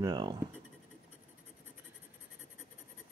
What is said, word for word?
No.